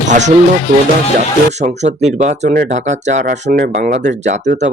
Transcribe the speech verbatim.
আসন্ন ত্রয়োদশ জাতীয় সংসদ নির্বাচনে ঢাকা চার আসনে বাংলাদেশ জাতীয়তা